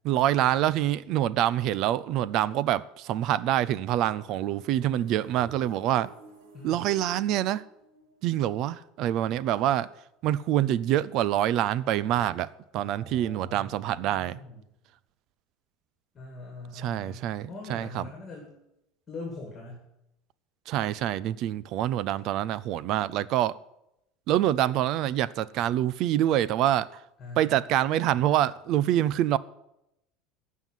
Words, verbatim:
ร้อยล้านแล้วทีนี้หนวดดำเห็นแล้วหนวดดำก็แบบสัมผัสได้ถึงพลังของลูฟี่ที่มันเยอะมากก็เลยบอกว่าร้อยล้านเนี่ยนะจริงเหรอวะอะไรประมาณนี้แบบว่ามันควรจะเยอะกว่าร้อยล้านไปมากอะตอนนั้นที่หนวดดำสัมผัสได้อ่ใช่าใช่เพราะว่าหนใช่ครับ วดดำตอนนั้นก็น่าจะเริ่มโหดแล้วนะใช่ใช่จริงๆผมว่าหนวดดำตอนนั้นน่ะโหดมากแล้วก็แล้วหนวดดำตอนนั้นน่ะอยากจัดการลูฟี่ด้วยแต่ว่าอ่ไปจัดาการไม่ทันเพราะว่าลูฟี่มันขึ้นน็อก